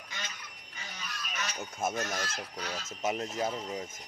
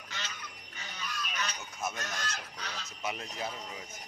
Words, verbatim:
ও খাবে না, এসব করে যাচ্ছে। পারলে যে আরো রয়েছে।